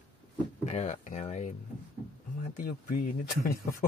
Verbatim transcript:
Ya, nyalain. Mati yo bin itu.